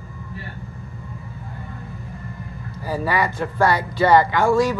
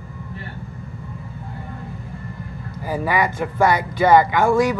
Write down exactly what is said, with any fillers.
And that's a fact, Jack. I'll leave